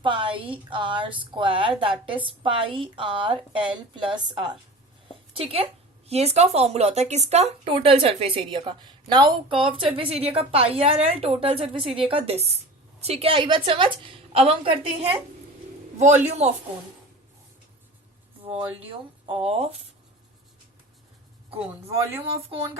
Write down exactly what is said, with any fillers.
Pi are square that is pi R L plus are. ठीक है, ये इसका फॉर्मूला होता है किसका, टोटल सरफेस एरिया का। नाउ कर्व सरफेस एरिया का पाई R L, total surface area का दिस। ठीक है, आई बात समझ। अब हम करते हैं volume of cone. Volume of cone, volume of cone